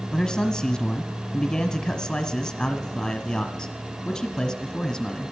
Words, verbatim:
But her son seized one, and began to cut slices out of the thigh of the ox, which he placed before his mother.